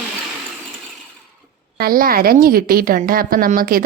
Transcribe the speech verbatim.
നല്ല അരഞ്ഞു കിട്ടിയിട്ടുണ്ട്. അപ്പം നമുക്കിത്